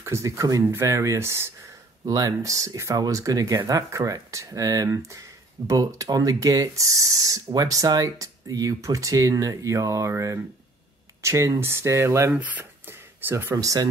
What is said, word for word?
because they come in various lengths if I was going to get that correct. Um, but on the Gates website, you put in your um, chain stay length. So from centre